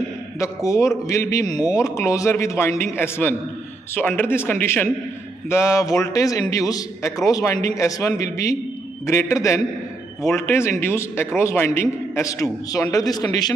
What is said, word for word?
the core will be more closer with winding S one. So under this condition, the voltage induced across winding S one will be greater than voltage induced across winding S two. So under this condition,